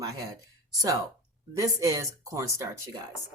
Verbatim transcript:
my head. So this is cornstarch, you guys.